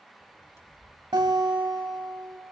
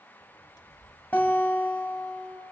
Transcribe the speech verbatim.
(no speech)